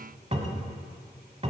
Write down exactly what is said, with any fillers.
(no speech)